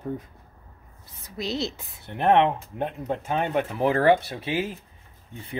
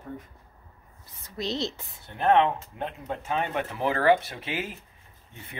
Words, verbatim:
proof. Sweet. So now, nothing but time but to motor up. So Katie, you feel